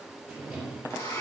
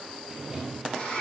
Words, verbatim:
(no speech)